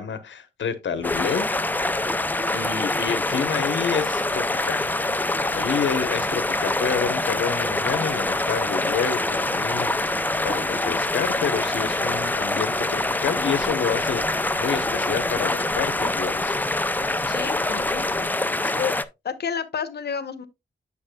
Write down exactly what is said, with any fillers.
llama Retaluleu, y, y el clima ahí es tropical, sí, es tropical, puede haber un terreno muy bueno, no está lluvioso, refrescar, pero sí es un ambiente tropical y eso lo hace muy especial para tocar folclores. Sí. Aquí en La Paz no llegamos